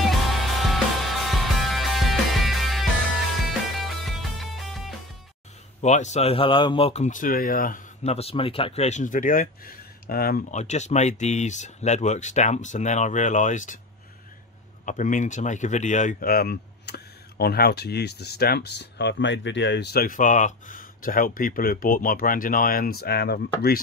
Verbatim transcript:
Right, so hello and welcome to a, uh, another Smelly Cat Creations video. Um, I just made these leadwork stamps and then I realised I've been meaning to make a video um, on how to use the stamps. I've made videos so far to help people who have bought my branding irons, and I've recently